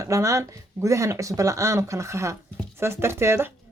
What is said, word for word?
dhanaan gudahan cusub la'aan kana qaha saas darteeda